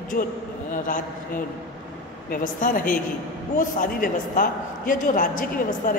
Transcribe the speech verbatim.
जो राज व्यवस्था रहेगी वो सारी व्यवस्था या जो राज्य की व्यवस्था